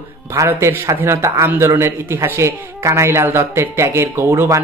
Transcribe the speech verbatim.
ভারতের স্বাধীনতা আন্দোলনের ইতিহাসে কানাইলাল দত্তের ত্যাগের গৌরবান্বিত